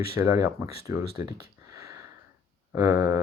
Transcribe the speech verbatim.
bir şeyler yapmak istiyoruz dedik. Ee,